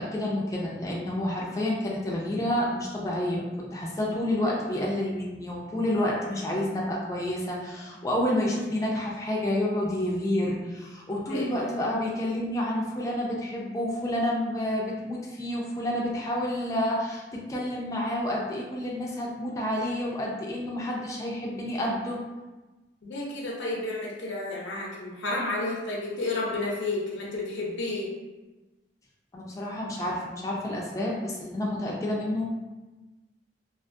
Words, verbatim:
متأكدة من كده، لإن هو حرفيًا كانت الغيرة مش طبيعية، كنت حاساه طول الوقت بيقلل منّي، وطول الوقت مش عايزني أبقى كويسة، وأول ما يشوفني ناجحة في حاجة يقعد يغير، وطول الوقت بقى بيكلمني عن فلانة بتحبه، وفلانة ب بتموت فيه، وفلانة بتحاول آه، تتكلم معاه، وقد إيه كل الناس هتموت عليه، وقد إيه إنه ما حدش هيحبني قدّه. ليه كده طيب يعمل كده معاكِ؟ حرام عليكِ طيب اتقي ربنا فيكِ، ما أنتِ بتحبيه. أنا بصراحة مش عارفة، مش عارفة الأسباب، بس اللي أنا متأكدة منّه